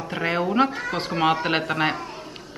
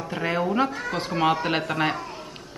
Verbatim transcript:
reunat, koska mä ajattelin, että ne